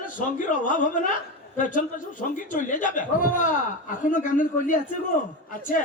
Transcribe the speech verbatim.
সঙ্গীর অভাব হবে না, পেছন পেছন সঙ্গী চলে যাবে। ও বাবা, এখনো গানের কলি আছে গো? আছে।